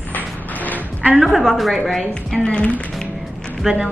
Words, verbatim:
I don't know if I bought the right rice. And then vanilla